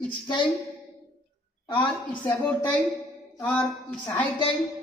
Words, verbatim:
it's time, or it's about time, or it's high time.